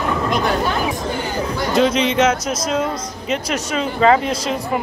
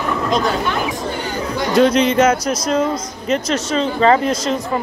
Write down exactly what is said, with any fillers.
Juju, you got your shoes? Get your shoes. Grab your shoes from